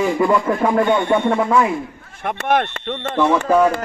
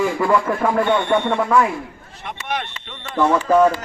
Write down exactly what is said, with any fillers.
বিপক্ষের সামনে বল jersey number nine. চমৎকার